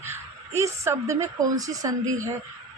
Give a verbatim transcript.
इस शब्द में कौन सी संधि है?